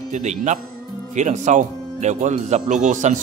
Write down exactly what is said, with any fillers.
Thiết định nắp phía đằng sau đều có dập logo Samsung.